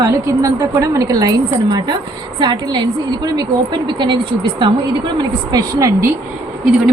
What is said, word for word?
కాలు కిందంతా కూడా మనకి లైన్స్ అనమాట, సాటిన్ లైన్స్. ఇది కూడా మీకు ఓపెన్ పిక్ అనేది చూపిస్తాము. ఇది కూడా మనకి స్పెషల్ అండి. ఇది